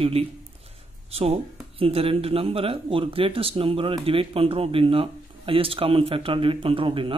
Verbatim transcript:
so இந்த ரெண்டு நம்பரை ஒரு கிரேட்டஸ்ட் நம்பரால் டிவைட் பண்ணுறோம் அப்படின்னா, ஹையஸ்ட் காமன் ஃபேக்டரால் டிவைட் பண்ணுறோம் அப்படின்னா